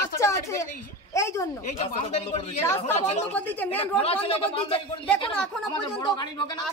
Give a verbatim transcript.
আচ্ছা আছে এই জন্য রাস্তা বন্ধ করে দিয়েছে, মেন রোড বন্ধ করে দিয়েছে। দেখুন এখনো পর্যন্ত